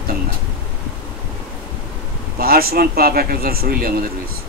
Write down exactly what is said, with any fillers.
না। পাহাড় সমান পাপ এক একজন শরীরে আমাদের রয়েছে।